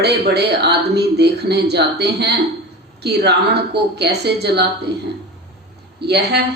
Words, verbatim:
बड़े बड़े आदमी देखने जाते हैं कि रावण को कैसे जलाते हैं। यह